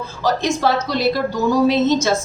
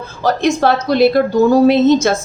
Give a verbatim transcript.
और इस बात को लेकर दोनों में ही जस्टिस